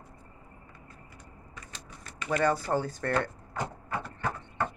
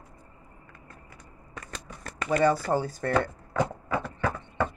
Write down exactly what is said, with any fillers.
What else, Holy Spirit?